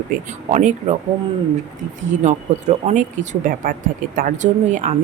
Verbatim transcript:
অনেক রকম তিথি নক্ষত্র অনেক কিছু ব্যাপার থাকে, তার জন্যই আমি